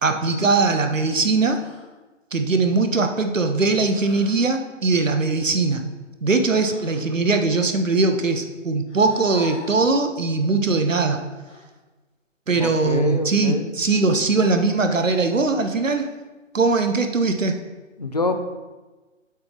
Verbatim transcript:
aplicada a la medicina que tiene muchos aspectos de la ingeniería y de la medicina. De hecho, es la ingeniería que yo siempre digo que es un poco de todo y mucho de nada. Pero okay, sí, okay. sigo, sigo en la misma carrera. ¿Y vos, al final, cómo, en qué estuviste? Yo